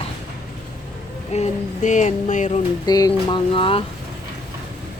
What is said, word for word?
And then, mayroon ding mga